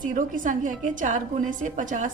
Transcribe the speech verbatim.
zero की संख्या के चार गुने से पचास